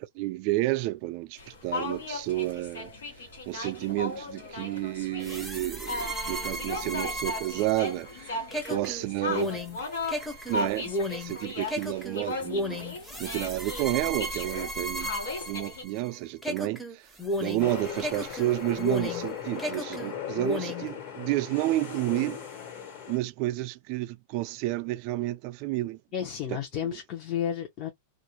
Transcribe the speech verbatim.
inveja, para não despertar uma pessoa um sentimento de que, no caso de não ser uma pessoa casada, possa não, warning. Não é? Sentir que aquilo não tem nada a ver com ela, ou que ela não tem uma opinião, ou seja, também de algum modo afastar as pessoas, mas não no sentido, apesar do sentido de as não incluir nas coisas que concernem realmente à família. É assim, nós temos que ver,